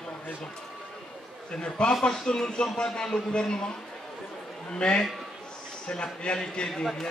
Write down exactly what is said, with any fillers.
raison. Ce n'est pas parce que nous ne sommes pas dans le gouvernement, mais c'est la réalité des réalités.